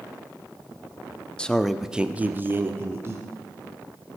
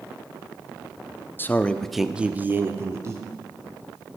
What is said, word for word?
Sorry, we can't give you anything to eat.